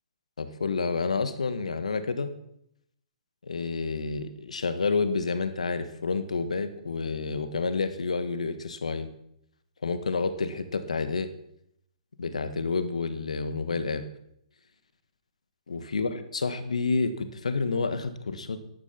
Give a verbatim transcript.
طب فل أوي. أنا أصلا يعني أنا كده إيه، شغال ويب زي ما أنت عارف، فرونت وباك و- وكمان ليا في اليو أي واليو إكس شوية. فممكن أغطي الحتة بتاعت إيه، بتاعت الويب وال- والموبايل آب. وفي واحد صاحبي كنت فاكر إن هو أخد كورسات